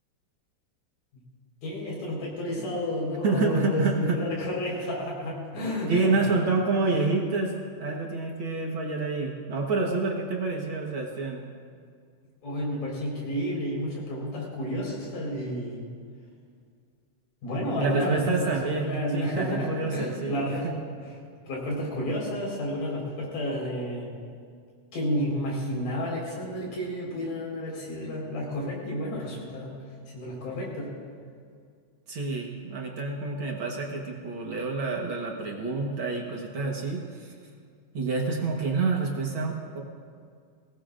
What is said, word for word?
¿Qué? Esto no está actualizado. No, no es la palabra correcta. Y unas son como viejitas, algo tiene que fallar ahí. No, pero súper, ¿qué te pareció, Sebastián? Uy, me parece increíble y muchas preguntas curiosas. Y bueno, Y las respuestas algunas, también, la- sí, también curiosas, sí. las respuestas curiosas, algunas respuestas de que ni imaginaba Alexander que pudieran haber sido la- las correctas y bueno, resultaron siendo las correctas. Sí, a mí también como que me pasa que tipo leo la, la, la pregunta y cositas así, y ya después como que no, la respuesta